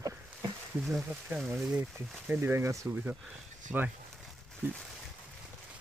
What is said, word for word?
Bisogna far piano, maledetti. Quelli vengono subito. Vai.